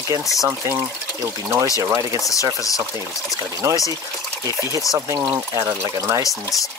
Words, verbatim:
against something, it will be noisy, or right against the surface of something, it's, it's going to be noisy. If you hit something at a, like a nice and